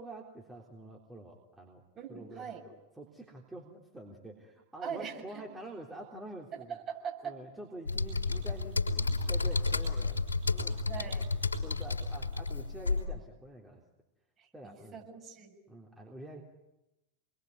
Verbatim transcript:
があってさ、その頃、あの、プログラム、はい、そっち佳境になってたんで、あ、まず後輩頼むっす、あ、頼むっすって、ちょっといちにち、にかいにいっかいくらい来れないから、はい、それと、あと、あ、あと打ち上げみたいなのしか来れないからっつって。したら、忙しい。うん、あの売り上げ